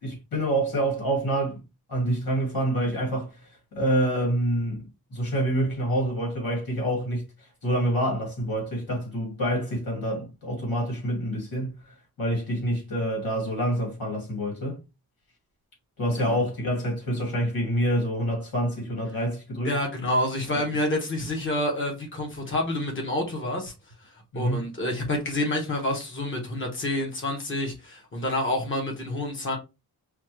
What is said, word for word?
ich bin aber auch sehr oft auf nah an dich dran gefahren, weil ich einfach ähm, so schnell wie möglich nach Hause wollte, weil ich dich auch nicht so lange warten lassen wollte. Ich dachte, du beeilst dich dann da automatisch mit ein bisschen, weil ich dich nicht äh, da so langsam fahren lassen wollte. Du hast ja auch die ganze Zeit höchstwahrscheinlich wegen mir so hundertzwanzig, hundertdreißig gedrückt. Ja, genau. Also ich war mir halt jetzt nicht sicher, äh, wie komfortabel du mit dem Auto warst. Und äh, ich habe halt gesehen, manchmal warst du so mit hundertzehn, zwanzig und danach auch mal mit den hohen Zahlen